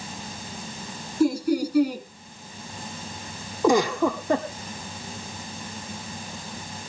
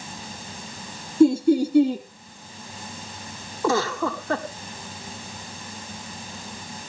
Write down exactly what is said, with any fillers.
(no speech)